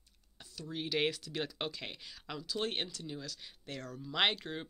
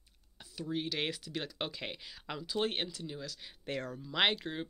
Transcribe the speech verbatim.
three days to be like, okay, I'm totally into NU'EST. They are my group.